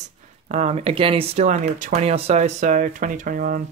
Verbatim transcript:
Um, again, he's still only twenty or so, so twenty, twenty-one.